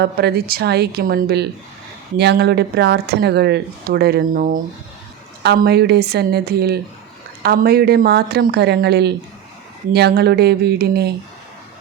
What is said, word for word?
പ്രതിച്ഛായയ്ക്ക് മുൻപിൽ ഞങ്ങളുടെ പ്രാർത്ഥനകൾ തുടരുന്നു. അമ്മയുടെ സന്നിധിയിൽ അമ്മയുടെ മാത്രം കരങ്ങളിൽ ഞങ്ങളുടെ വീടിനെ